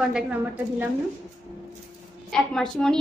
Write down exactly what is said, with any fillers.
Contact নাম্বারটা দিলাম না। এক মাসিমণি